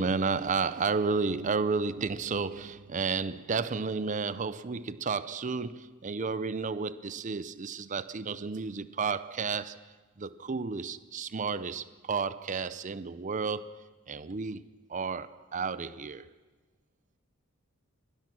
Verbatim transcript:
Man, I, I, I really, I really think so. And definitely, man, hopefully we could talk soon. And you already know what this is. This is Latinos in Music Podcast, the coolest, smartest podcast in the world. And we are out of here.